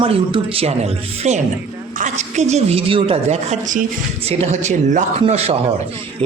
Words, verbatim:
আমার YouTube channel friend, আজকে যে ভিডিওটা দেখাচ্ছি সেটা হচ্ছে লখনউ শহর।